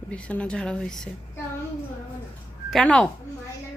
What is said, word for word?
বিছানা ঝাড়া হয়েছে কেন?